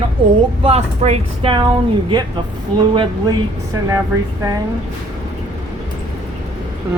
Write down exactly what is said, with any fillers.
The old bus breaks down, you get the fluid leaks and everything.